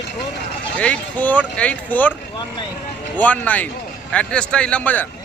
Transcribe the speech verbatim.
Eight four eight four one nine. অ্যাড্রেসটা ইলামবাজার।